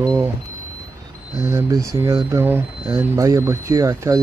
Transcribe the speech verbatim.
तो अभी सिंगल पे हूँ एंड भाई ये बच्ची अच्छा